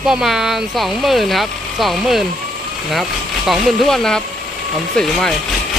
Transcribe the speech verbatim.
ประมาณสองหมื่นครับสองหมื่นนะครับสองหมื่นท้วนนะครับทำสีใหม่